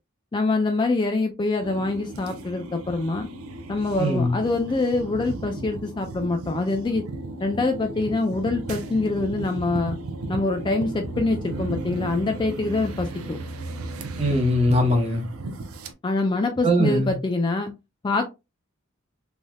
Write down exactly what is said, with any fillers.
நம்ம அந்த மாரி இறங்கி போய் அத வாங்கி சாப்பிட்டதுக்கு அப்புறமா, நம்ம வருவோம். ம். அது வந்து உடல் பசி எடுத்து சாப்பிட மாட்டோம். அது வந்து ரெண்டாவது பார்த்தீங்கன்னா, உடல் பசிங்கிறது வந்து நம்ம நம்ம ஒரு டைம் செட் பண்ணி வச்சிருப்போம் பார்த்தீங்களா? அந்த டயத்துக்கு தான் பசிக்கும். ம், ம். ஆமாங்க. ஆனா மனப்பசிங்கிறது அதாங்க. பார்த்தீங்கன்னா, பாக்